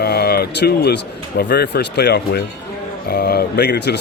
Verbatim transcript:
Uh, two was my very first playoff win, uh, making it to the